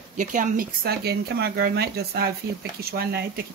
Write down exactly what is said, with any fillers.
You can mix again. Camera girl might just have feel peckish one night, take it